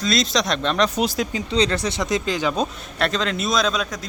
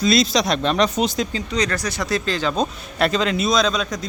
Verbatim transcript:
স্লিভসটা থাকবে, আমরা full sleeve কিন্তু এই ড্রেসের সাথে পেয়ে যাব। একেবারে নিউ অ্যারাইভাল একটা